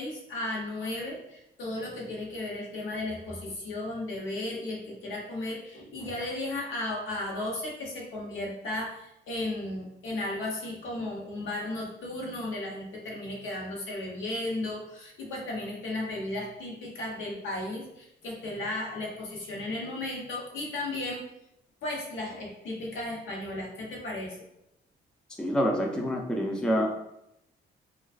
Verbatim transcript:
seis a nueve, todo lo que tiene que ver el tema de la exposición, de ver y el que quiera comer, y ya de diez a doce que se convierta en, en algo así como un bar nocturno donde la gente termine quedándose bebiendo, y pues también estén las bebidas típicas del país, que esté la, la exposición en el momento, y también pues las típicas españolas. ¿Qué te parece? Sí, la verdad es que es una experiencia